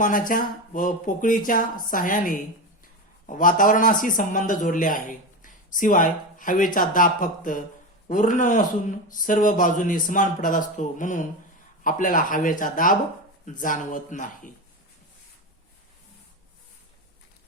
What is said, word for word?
पानाच्या व पोकळीच्या सहाय्याने वातावरणाशी संबंध जोडले आहे. शिवाय हवेचा दाब फक्त पूर्ण नसून सर्व बाजूने समान पडत असतो, म्हणून आपल्याला हवेचा दाब जाणवत नाही.